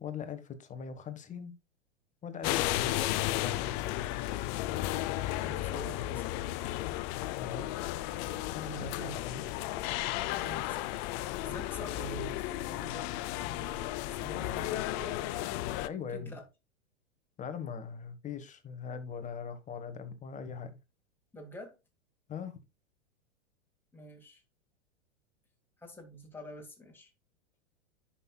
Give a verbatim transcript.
ولا ألف تسعمية وخمسين ولا ألف تسعمية وخمسين؟ أيوة يا أكيد ابني، لا. العالم ما فيش قلب ولا رحمة ولا دم ولا أي حاجة. ده بجد. ها؟ ماشي، حسب بصوت عليا بس ماشي.